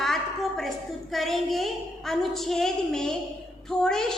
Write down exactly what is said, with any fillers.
बात को प्रस्तुत करेंगे। अनुच्छेद में थोड़े